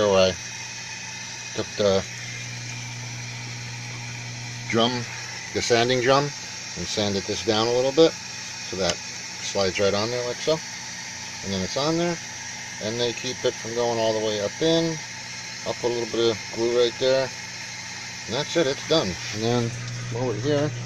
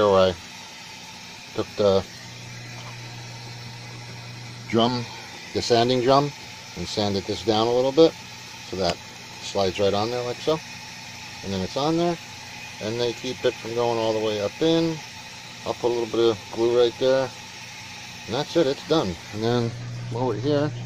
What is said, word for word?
So I took the drum, the sanding drum, and sanded this down a little bit so that slides right on there like so. And then it's on there, and they keep it from going all the way up in. I'll put a little bit of glue right there, and that's it, it's done. And then over here,